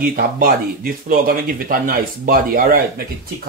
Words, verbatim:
get a body. This flour gonna give it a nice body, alright? Make it thicker.